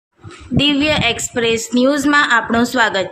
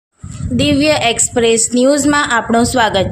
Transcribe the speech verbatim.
દિવ્ય એક્સપ્રેસ ન્યૂઝમાં આપનું સ્વાગત.